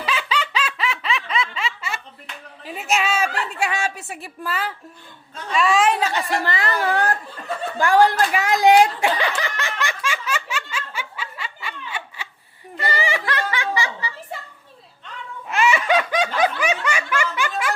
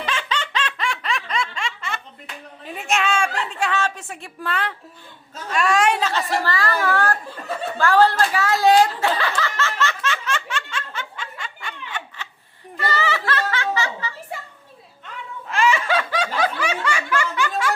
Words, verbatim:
Hindi ka happy, hindi ka happy sa gift ma? Ay, nakasimangot. Bawal magalit.